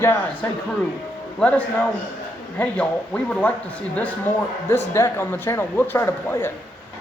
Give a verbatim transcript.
Guys, hey crew, let us know. Hey y'all, we would like to see this more this deck on the channel. We'll try to play it.